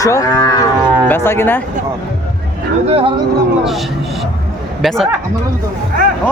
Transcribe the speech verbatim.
বেচা কিনা বেচা